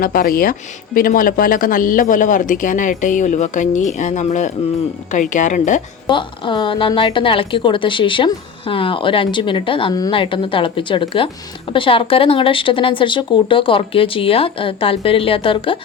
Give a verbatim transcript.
പറയുക. പിന്നെ മുലപ്പാലൊക്കെ നല്ലപോലെ വർദ്ധിക്കാനായിട്ട് ഈ ഉലുവക്കഞ്ഞി നമ്മൾ കഴിക്കാറുണ്ട്. അപ്പോൾ നന്നായിട്ടൊന്ന് ഇളക്കി കൊടുത്ത ശേഷം ഒരു അഞ്ച് മിനിറ്റ് നന്നായിട്ടൊന്ന് തിളപ്പിച്ചെടുക്കുക. അപ്പോൾ ശർക്കര നിങ്ങളുടെ ഇഷ്ടത്തിനനുസരിച്ച് കൂട്ടുകയോ കുറയ്ക്കുകയോ ചെയ്യുക. താല്പര്യമില്ലാത്തവർക്ക്